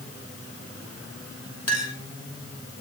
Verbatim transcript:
(no speech)